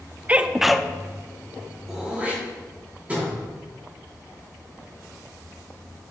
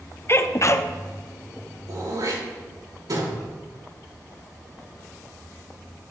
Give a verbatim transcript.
(no speech)